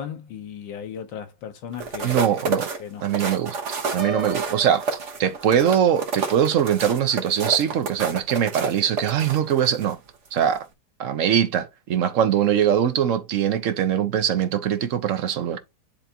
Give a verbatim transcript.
y hay otras personas que no, no, que no. A mí no me gusta, a mí no me gusta. O sea, te puedo, te puedo solventar una situación, sí, porque, o sea, no es que me paralizo, es que, ay, no, ¿qué voy a hacer? No, o sea, amerita, y más cuando uno llega adulto, uno tiene que tener un pensamiento crítico para resolver.